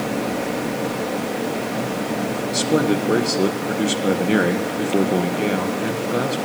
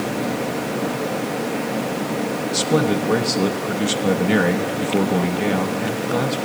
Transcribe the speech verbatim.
Splendid bracelet produced by Mary before going down, and God's